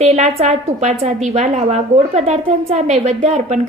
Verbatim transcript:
तेलाचा तुपाचा दिवा लावा, गोड पदार्थांचा नैवेद्य अर्पण